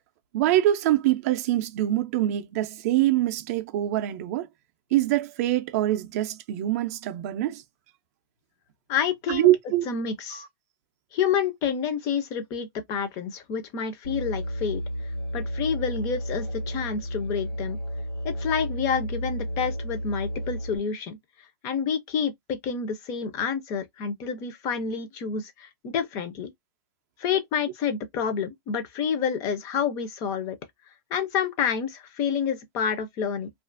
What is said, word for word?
Why do some people seems doomed to make the same mistake over and over? Is that fate or is just human stubbornness? I think it's a mix. Human tendencies repeat the patterns, which might feel like fate, but free will gives us the chance to break them. It's like we are given the test with multiple solutions, and we keep picking the same answer until we finally choose differently. Fate might set the problem, but free will is how we solve it. And sometimes failing is a part of learning.